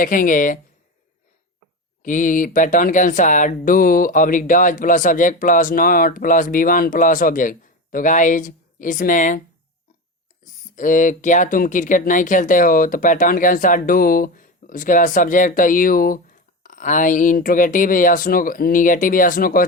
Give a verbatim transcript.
देखेंगे कि पैटर्न के अनुसार do oblique does plus subject plus not plus B one plus object. तो गाइज इसमें ए, क्या तुम क्रिकेट नहीं खेलते हो, तो पैटर्न के अनुसार डू, उसके बाद सब्जेक्ट यू, इंट्रोगेटिव या निगेटिव या